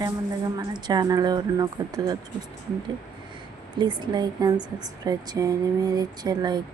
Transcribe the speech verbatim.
ముందుగా మన ఛానల్ ఎవరైనా కొత్తగా చూస్తుంటే ప్లీజ్ లైక్ అండ్ సబ్స్క్రైబ్ చేయండి. మీరు ఇచ్చే లైక్